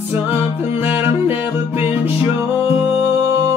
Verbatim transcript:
something that I've never been sure.